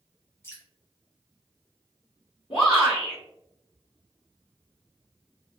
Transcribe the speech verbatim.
Why?